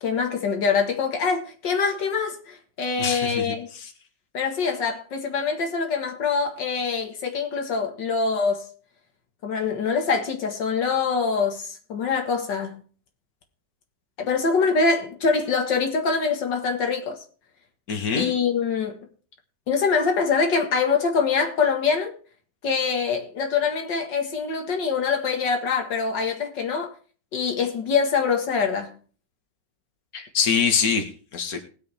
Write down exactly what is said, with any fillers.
¿qué más? Que se, de verdad estoy como que, ah, ¿qué más? ¿Qué más? Eh, pero sí, o sea, principalmente eso es lo que más probó. Eh, sé que incluso los, como no las salchichas, son los, ¿cómo era la cosa? Eh, Pero son como una especie de choriz- los chorizos colombianos son bastante ricos. Ujú. Y, mm, y no sé, me hace pensar de que hay mucha comida colombiana que naturalmente es sin gluten y uno lo puede llegar a probar, pero hay otras que no y es bien sabrosa, de verdad. Sí, sí, estoy.